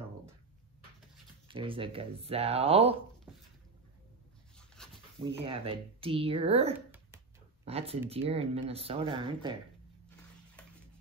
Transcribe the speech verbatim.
There's a gazelle. We have a deer. Lots of deer in Minnesota, aren't there?